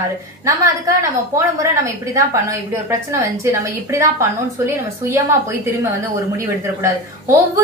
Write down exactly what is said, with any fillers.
நம்ம அதுக்காக நம்ம போன முறை நம்ம இப்படிதான் பண்ணோம், இப்படி ஒரு பிரச்சனை வந்துச்சு, நம்ம இப்படிதான் பண்ணோம்னு சொல்லி நம்ம சுயமா போய் திரும்ப வந்து ஒரு முடிவு எடுத்துடக்கூடாது. ஒவ்வொரு